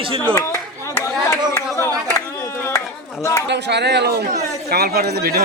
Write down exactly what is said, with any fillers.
Kamal video